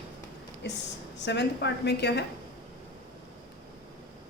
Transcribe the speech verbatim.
इस seventh part में क्या है,